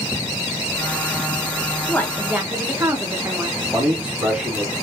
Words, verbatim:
What exactly did the cause of the tremor? Funny expression of